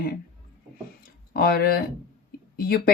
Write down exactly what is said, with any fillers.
हैं। और यूपे